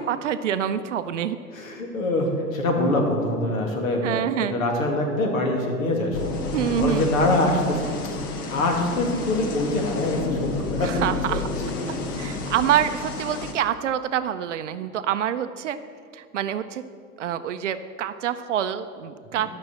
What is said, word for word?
পাঠায় দিয়েন আমি খাবনে। ও সেটা বললাম প্রথম আসলে হ্যাঁ, হ্যাঁ। ওদের আচার লাগবে বাড়ি এসে নিয়ে যাস। হুম, বলে হুম। যে দাঁড়া আসতেছি। আসতেছি বলে কই যে হারায় গেছে সত্যি কথা আমার সত্যি বলতে কি আচার অতটা ভালো লাগে না। কিন্তু আমার হচ্ছে মানে হচ্ছে আ ওই যে কাঁচা ফল উম কাট